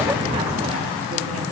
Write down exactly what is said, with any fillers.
(no speech)